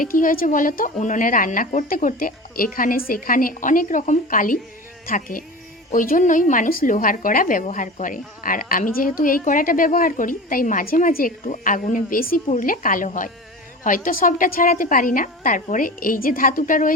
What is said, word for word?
কি হয়েছে বলো তো, উনুনে রান্না করতে করতে এখানে সেখানে অনেক রকম কালি থাকে, ওই জন্যই মানুষ লোহার কড়া ব্যবহার করে। আর আমি যেহেতু এই কড়াটা ব্যবহার করি তাই মাঝে মাঝে একটু আগুনে বেশি পুড়লে কালো হয়, হয়তো সবটা ছাড়াতে পারি না। তারপরে এই যে ধাতুটা রয়েছে